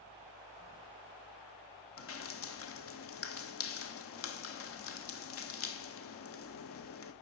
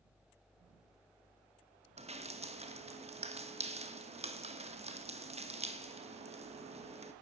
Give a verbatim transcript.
(no speech)